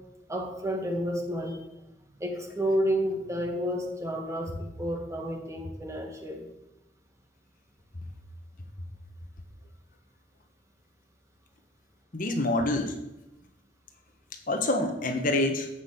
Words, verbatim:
upfront investment, exploring diverse genres before committing financially. These models also encourage